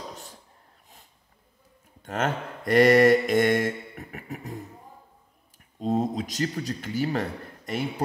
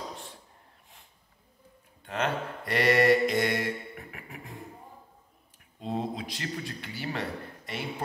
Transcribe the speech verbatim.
Tá? É, é, o, o tipo de clima é importante.